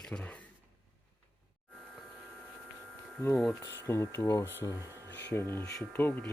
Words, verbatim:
Ну от, скоментувався ще один щиток для